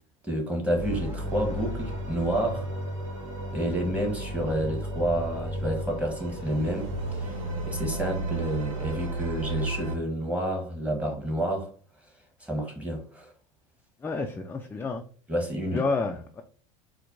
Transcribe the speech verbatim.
De- comme tu as vu, j'ai trois boucles noires et les mêmes sur euh, les trois, tu vois, les trois piercings, c'est les mêmes. Et c'est simple, et, et vu que j'ai les cheveux noirs, la barbe noire, ça marche bien. Ouais, c'est hein, c'est bien, hein. Tu vois, c'est Tu unique. verras.